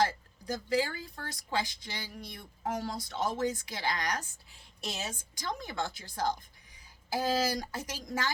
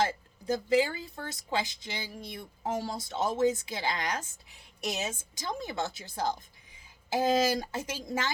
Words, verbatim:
But the very first question you almost always get asked is, tell me about yourself. And I think nine